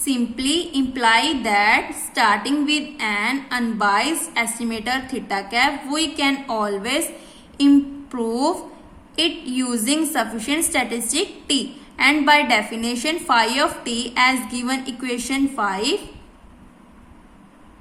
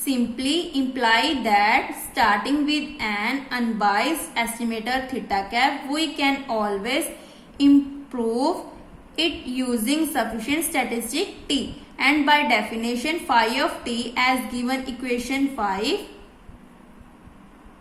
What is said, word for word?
simply imply that starting with an unbiased estimator theta cap, we can always improve it using sufficient statistic t. And by definition, phi of t as given equation five,